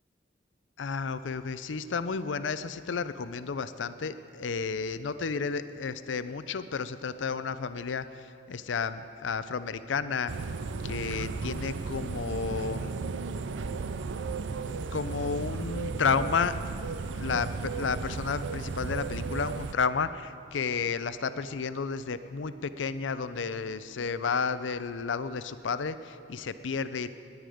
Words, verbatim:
Ah, ok, ok. Sí, está muy buena. Esa sí te la recomiendo bastante. Eh, no te diré de- este, mucho, pero se trata de una familia este, a- afroamericana que tiene como, como un trauma, la, la persona principal de la película, un trauma que la está persiguiendo desde muy pequeña, donde se va del lado de su padre y se pierde